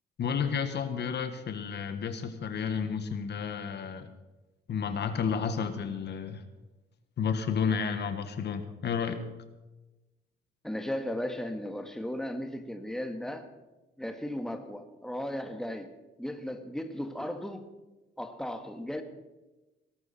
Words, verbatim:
بقول لك يا صاحبي، ايه رأيك في اللي بيحصل في الريال الموسم ده؟ المدعكة اللي حصلت ال- في برشلونة، يعني مع برشلونة، ايه رأيك؟ انا شايف يا باشا ان برشلونه مسك الريال ده غسيل ومكوى رايح جاي. جيت لك جيت له في ارضه، قطعته جالي